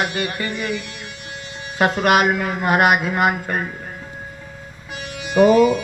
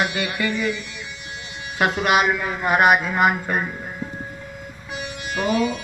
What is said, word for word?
देखेंगे ससुराल में महाराज हिमांचल तो